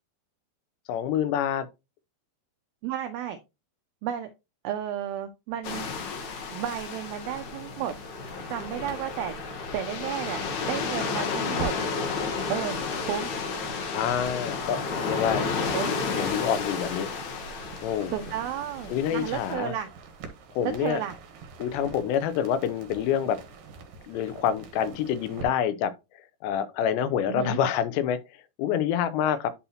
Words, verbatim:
สองหมื่น บาท ไม่ ๆ มัน เอ่อ มัน ใบหนึ่งมันได้ทั้งหมด จำไม่ได้ว่า แต่ แต่แน่ ๆ เนี่ย ได้เงินมาทั้งหมด เออ คุ้ม อา ก็เรียกว่า โอ๊ย ยังดูออกอยู่แบบนี้ โอ้ ถูกต้อง อุ๊ย น่าออิา จฉแล้วา เธอล่ะ? แลผม้วเเธนี่ย อล่ะ? คือทางผมเนี่ย ถ้าเกิดว่าเป็น เป็นเรื่องแบบ โดยความ การที่จะยิ้มได้จาก อ่า อะไรนะ หวย รัฐอือฮึ บาล ใช่ไหม อุ๊ย อันนี้ยากมากครับ